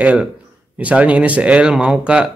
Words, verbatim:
L. Misalnya ini si L mau ke